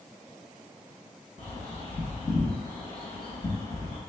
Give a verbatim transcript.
(no speech)